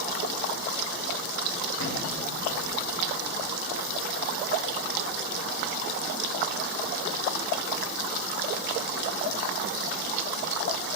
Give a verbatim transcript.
(no speech)